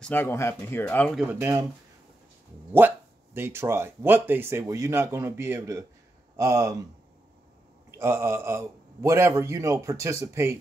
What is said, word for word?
It's not going to happen here. I don't give a damn what they try, what they say. Well, you're not going to be able to, um, uh, uh, uh, whatever, you know, participate